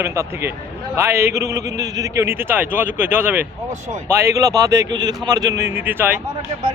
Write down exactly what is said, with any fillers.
তার থেকে ভাই এই গরুগুলো কিন্তু যদি কেউ নিতে চায় যোগাযোগ করে দেওয়া যাবে অবশ্যই। বা এগুলো বাদে কেউ যদি খামার জন্য নিতে চায়